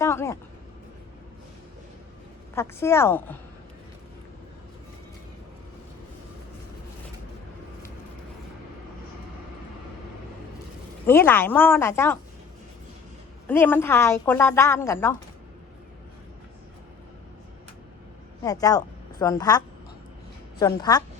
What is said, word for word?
เจ้าเนี่ยผักเชี่ยวมีหลายหม้อนะเจ้านี่มันถ่ายคนละด้านกันเนาะเนี่ยเจ้าส่วนพักส่วนพัก